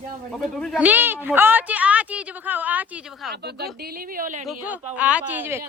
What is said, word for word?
ਨਹੀਂ ਉਹ ਆ ਚੀਜ਼ ਵਿਖਾਓ, ਆ ਚੀਜ਼ ਵਿਖਾਓ ਗੱਡੀ ਲਈ ਵੀ ਉਹ ਲੈਣੀ ਆ, ਆ ਚੀਜ਼ ਵੇਖੋ